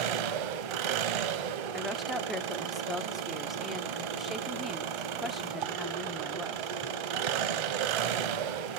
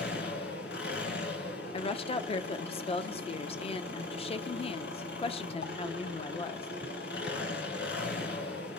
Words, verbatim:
I rushed out barefoot and dispelled his fears, and, after shaking hands, questioned him how he knew I was.